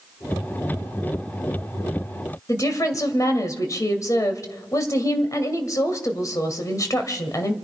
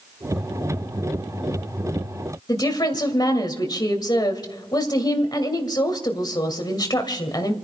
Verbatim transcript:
The difference of manners which he observed was to him an inexhaustible source of instruction and